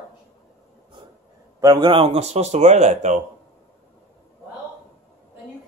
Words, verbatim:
But I'm gonna I'm supposed to wear that though.